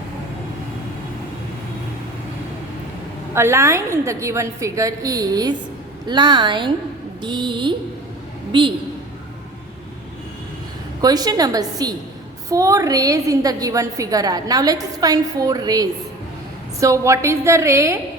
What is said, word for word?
A line in the given figure is line D B. Question number C. Four rays in the given figure are. Now let us find four rays. So what is the ray?